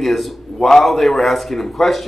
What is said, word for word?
is while they were asking him questions,